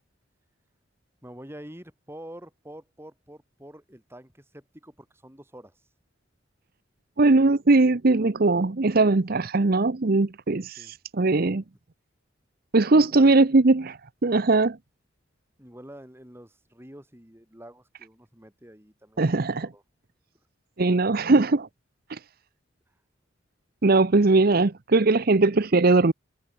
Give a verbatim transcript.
Me voy a ir por, por, por, por, por el tanque séptico porque son dos horas. Bueno, sí, tiene como esa ventaja, ¿no? Mm, Sí. Pues, a ver, pues justo, mira, fíjate. Ajá. Igual a- en, en los ríos y lagos que uno se mete ahí también hay lodo. Sí, ¿no? No, pues mira, creo que la gente prefiere dormir.